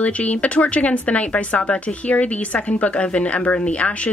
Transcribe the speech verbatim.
trilogy. A Torch Against the Night by Sabaa Tahir, the second book of An Ember in the Ashes,